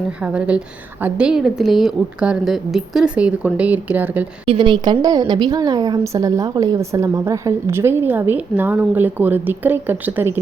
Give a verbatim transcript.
அவர்கள் அதே இடத்திலேயே உட்கார்ந்து திக்ர் செய்து கொண்டே இருக்கிறார்கள். இதனை கண்ட நபிகள் நாயகம் ஸல்லல்லாஹு அலைஹி வஸல்லம் அவர்கள், ஜுவைரியாவே, நான் உங்களுக்கு ஒரு திக்ரை கற்றுத்தருகிறேன்